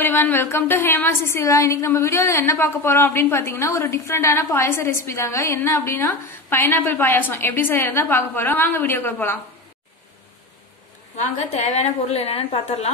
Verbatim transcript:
everyone, welcome to Hema Cecilia. இன்னைக்கு நம்ம வீடியோல என்ன பார்க்க போறோம் அப்படினு பாத்தீங்கன்னா ஒரு டிஃபரண்டான பாயாச ரெசிபி தாங்க. என்ன அப்படினா பைனாப்பிள் பாயாசம் எப்படி செய்யறதா பார்க்க போறோம். வாங்க வீடியோக்குள்ள போலாம். வாங்க தேவையான பொருள் என்னன்னு பார்த்தறலாம்.